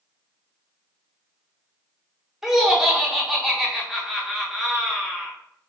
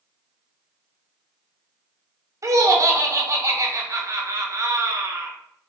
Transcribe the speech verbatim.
(no speech)